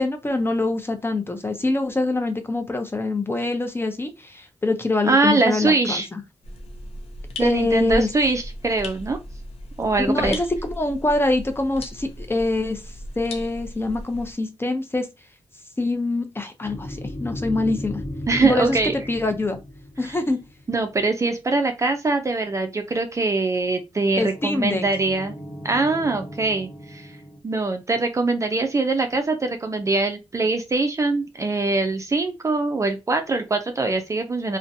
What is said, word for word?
pero no lo usa tanto. O sea, sí lo usa solamente como para usar en vuelos y así, pero quiero algo Ah, como la para la Switch. casa. La Nintendo Es, Switch, creo, ¿no? O algo no, es parecido. así como un cuadradito, como si, eh, se, se llama como Systems, es sim, ay, algo así. No, soy malísima. Por eso Ok. es que te pido ayuda. No, pero si es para la casa, de verdad, yo creo que te Steam Deck. recomendaría. Ah, ok. No, te recomendaría, si es de la casa, te recomendaría el PlayStation, el cinco o el cuatro. El cuatro todavía sigue funcionando